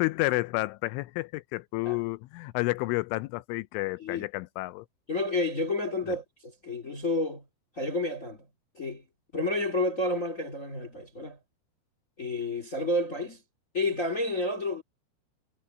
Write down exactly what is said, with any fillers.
Interesante que tú hayas comido tanto así que te haya Y cansado. yo, me- eh, yo comía tantas pizzas que incluso, o sea, yo comía tanto que primero yo probé todas las marcas que estaban en el país, ¿verdad? Y salgo del país. Y también en el otro.